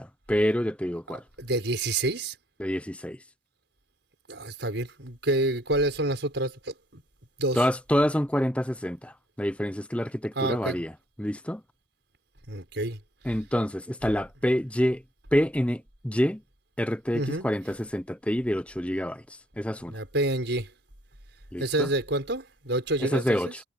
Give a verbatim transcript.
Pero ya te digo cuál. ¿De dieciséis? De dieciséis. Ah, está bien. ¿Qué, ¿Cuáles son las otras dos? Todas, todas son cuarenta sesenta. La diferencia es que la arquitectura ah, okay. varía. ¿Listo? Ok. Entonces, está la P N G R T X uh-huh. cuarenta sesenta Ti de ocho gigabytes. Esa es una. La P N G. ¿Listo? ¿Esa es de cuánto? ¿De ocho gigabytes? Esa es de ocho.